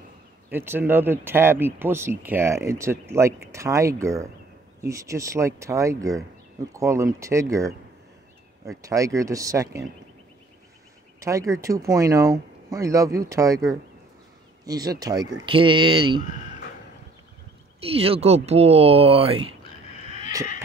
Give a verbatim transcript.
It's another tabby pussycat. It's a, like Tiger. He's just like Tiger. We call him Tigger. Or Tiger the Second. Tiger two point oh. I love you, Tiger. He's a tiger kitty. He's a good boy.